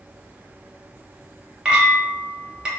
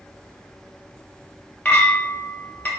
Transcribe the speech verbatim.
(no speech)